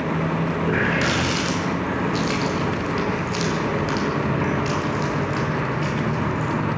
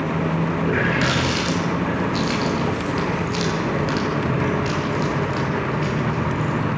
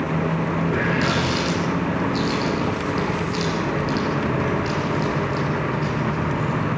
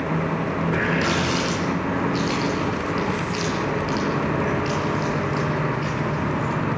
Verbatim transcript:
(no speech)